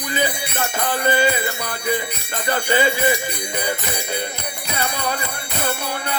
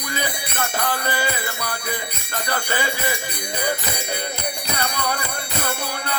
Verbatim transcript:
ফুলে কাঁঠালের মাঝে রাজা সেজেছিলে যেমন যমুনা